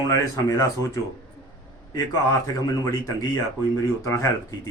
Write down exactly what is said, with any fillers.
ਆਉਣ ਵਾਲੇ ਸਮੇਂ ਦਾ ਸੋਚੋ। ਇੱਕ ਆਰਥਿਕ ਮੈਨੂੰ ਬੜੀ ਤੰਗੀ ਆ, ਕੋਈ ਮੇਰੀ ਉਤਰਾ ਹੈਲਪ ਕੀਤੀ